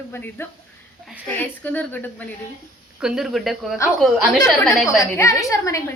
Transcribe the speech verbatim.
ಬಂದಿದ್ದು ಅಷ್ಟೇ. ಎಸ್ ಕುಂದೂರು ಗುಡ್ಡಕ್ಕೆ ಬಂದಿದ್ದೀವಿ. ಕುಂದೂರು ಗುಡ್ಡಕ್ಕೆ ಹೋಗಕ್ಕೆ ಅನುಷಾರ್ ಮನೆಗೆ ಬಂದಿದ್ದೀವಿ. ಅನುಷಾರ್ ಮನೆಗೆ